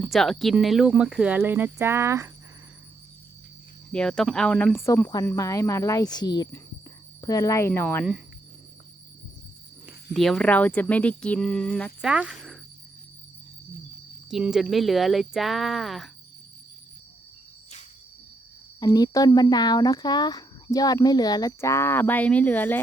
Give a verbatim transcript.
เจาะกินในลูกมะเขือเลยนะจ้าเดี๋ยวต้องเอาน้ำส้มควันไม้มาไล่ฉีดเพื่อไล่หนอนเดี๋ยวเราจะไม่ได้กินนะจ๊ะกินจนไม่เหลือเลยจ้าอันนี้ต้นมะนาวนะคะยอดไม่เหลือแล้วจ้าใบไม่เหลือแล้ว